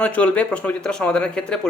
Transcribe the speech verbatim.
চলবে প্রশ্নবিচিত্র সমাধানের ক্ষেত্রে।